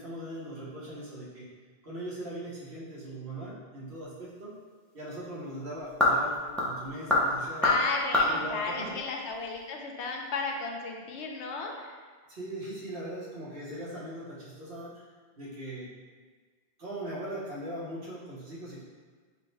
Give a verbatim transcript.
estamos dando nos reprochan eso de que con ellos era bien exigente su mamá en todo aspecto y a nosotros nos daba con su mesa. Ah, claro, es que las abuelitas estaban para consentir, ¿no? Sí, sí, sí, la verdad es como que sería esa anécdota chistosa de que como mi abuela cambiaba mucho con sus hijos y